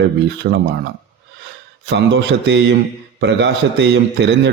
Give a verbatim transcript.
വീക്ഷണമാണ്. സന്തോഷത്തെയും പ്രകാശത്തെയും തിരഞ്ഞെടുത്ത്